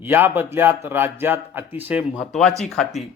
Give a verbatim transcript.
या बदल्यात राज्यात अतिशय महत्त्वाची खाती